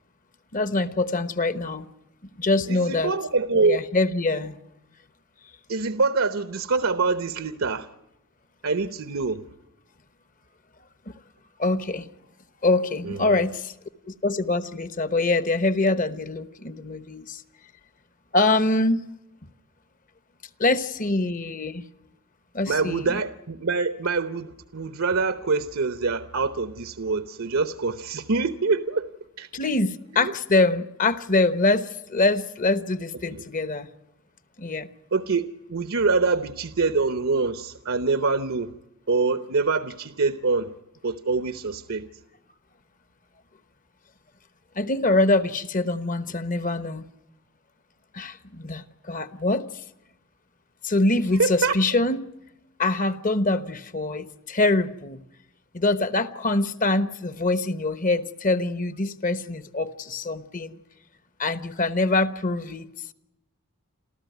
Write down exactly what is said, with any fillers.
That's not important right now. Just know It's that important they to are heavier. it's important to discuss about this later. I need to know. Okay. Okay. All right. Mhm. We'll discuss about it later. But yeah, they're heavier than they look in the movies. Um, let's see. Let's My would see. I my my would would rather questions, they are out of this world, so just continue. Please ask them. Ask them. Let's let's let's do this thing together. Yeah. Okay, would you rather be cheated on once and never know, or never be cheated on but always suspect? I think I'd rather be cheated on once and never know. That God, what? To live with suspicion? I have done that before. It's terrible. It does that, that constant voice in your head telling you this person is up to something and you can never prove it.